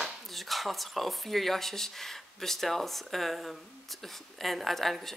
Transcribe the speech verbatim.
Dus ik had gewoon vier jasjes besteld. Uh, en uiteindelijk dus